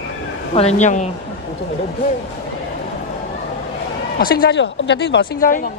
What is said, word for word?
Hoặc là nhằng. Ở sinh ra chưa? Ông nhắn tin bảo sinh ra đi.